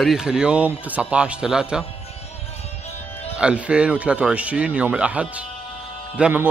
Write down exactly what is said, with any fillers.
تاريخ اليوم تسعة عشر ثلاثة ألفين وثلاثة وعشرين يوم الأحد. دائما